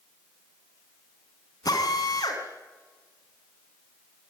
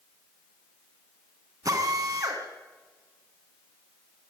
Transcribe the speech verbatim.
(no speech)